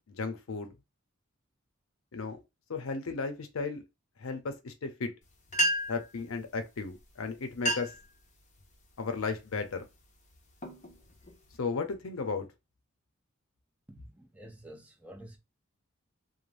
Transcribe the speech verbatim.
junk food, you know. So healthy lifestyle help us stay fit, happy and active, and it make us our life better. So what do you think about? Yes, yes. What is